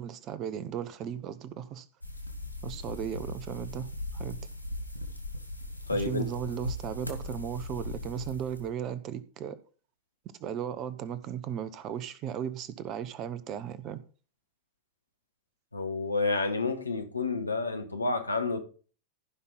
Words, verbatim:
الاستعباد، يعني دول الخليج قصدي بالأخص، والسعودية ولو فاهم انت الحاجات دي، ماشيين طيب انت بالنظام اللي هو استعباد أكتر ما هو شغل. لكن مثلا دول أجنبية لأ، انت ليك بتبقى اللي هو اه انت ممكن ممكن ما بتحوش فيها قوي، بس بتبقى عايش حياة مرتاحة يعني فاهم. هو يعني ممكن يكون ده انطباعك عنه